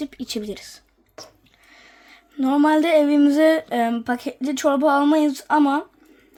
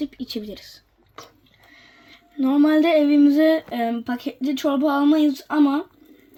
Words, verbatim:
içebiliriz. Normalde evimize e, paketli çorba almayız ama